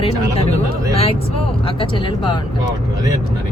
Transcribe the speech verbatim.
ఉంటారు మాక్సిమం అక్క చెల్లెలు బాగుంటారు. అదే అంటున్నాను